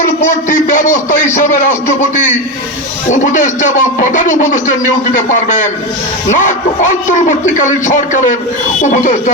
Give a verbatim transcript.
পরবর্তী ব্যবস্থা হিসাবে রাষ্ট্রপতি উপদেষ্টা এবং প্রধান উপদেষ্টা নিয়োগ দিতে পারবেন, না অন্তর্বর্তীকালীন সরকারের উপদেষ্টা।